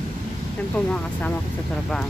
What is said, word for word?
Yan po mga kasama ko sa trabaho.